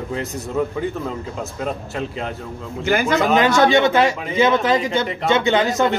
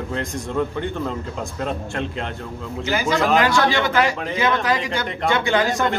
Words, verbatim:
कोई ऐसी जरूरत पड़ी तो मैं उनके पास फिर चल के आ जाऊंगा। मुझे साहब ये बताया ये बताया कि जब जब गिलानी साहब